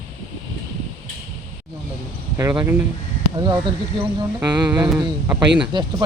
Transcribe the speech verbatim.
ఎక్కడ దాకండి అది అవతలకి ఉంది చూడండి పైన.